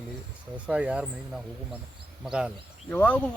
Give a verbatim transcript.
ಸಹಸ ಯಾರ ಮನೆಗೆ ನಾವು ಹೋಗು ಮನ ಮಗ ಅಲ್ಲ ಯಾವಾಗ